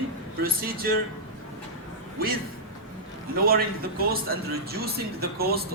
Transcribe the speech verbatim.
procedure with lowering the cost and reducing the cost